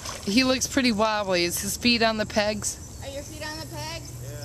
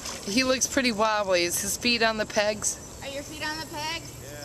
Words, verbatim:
He looks pretty wobbly. Is his feet on the pegs? Are your feet on the pegs?